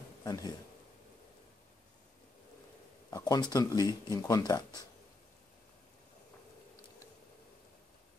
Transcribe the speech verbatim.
and here are constantly in contact.